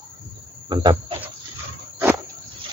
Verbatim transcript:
Mantap.